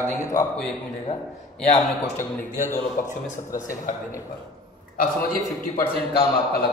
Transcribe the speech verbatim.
देंगे तो आपको एक मिलेगा। यहाँ हमने कोष्टक में लिख दिया दोनों पक्षों में सत्रह से भाग देने पर। अब समझिए फिफ्टी परसेंट काम आपका लगा